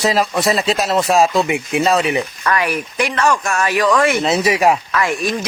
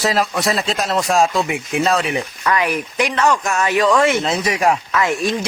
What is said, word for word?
Unsay na unsay nakita nimo sa tubig? Tinaw dili? Ay, tinaw kaayo oy. Na-enjoy ka? Ay, enjoy.